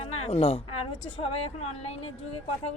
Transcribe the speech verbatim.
না আর হচ্ছে সবাই এখন অনলাইনের যুগে কথা